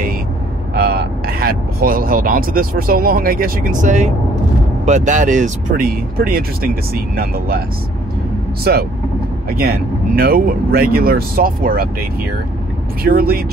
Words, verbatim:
they uh, had held on to this for so long, I guess you can say. But that is pretty, pretty interesting to see nonetheless. So, again, no regular software update here, purely